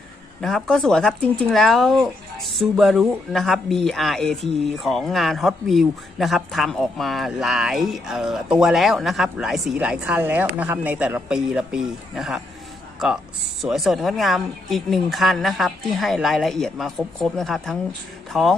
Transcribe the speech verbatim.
นะครับก็สวยครับจริงๆแล้ว Subaru นะครับ บี อาร์ เอ ที ของงาน Hot Wheels นะครับทำออกมาหลายเอ่อตัวแล้วนะครับหลายสีหลายคันแล้วนะครับในแต่ละปีละปีนะครับก็สวยสดงดงามอีกหนึ่งคันนะครับที่ให้รายละเอียดมาครบๆนะครับทั้งท้อง